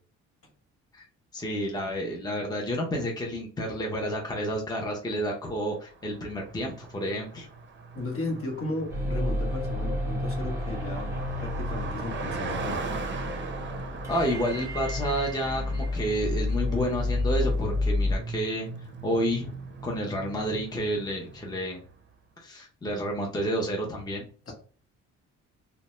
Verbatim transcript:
Sí, la, ve- la verdad, yo no pensé que el Inter le fuera a sacar esas garras que le sacó el primer tiempo, por ejemplo. No tiene sentido cómo remonta el Barcelona tanto cero que ya prácticamente sin clasificar. Ah, igual el Barça ya como que es muy bueno haciendo eso, porque mira que hoy con el Real Madrid que le, que le, le remontó ese dos cero también.